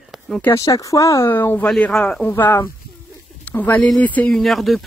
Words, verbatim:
Donc à chaque fois, euh, on va les, on va, on va les laisser une heure de plus.